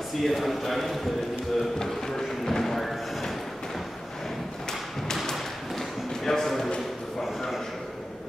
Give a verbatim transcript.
Sehr anstrengend, diese version Mark. Yes, the functionality.